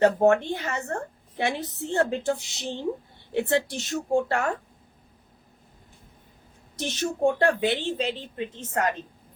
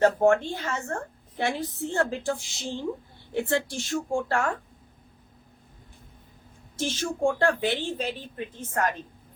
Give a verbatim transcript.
The body has a, can you see a bit of sheen? It's a tissue kota. Tissue kota, very, very pretty sari.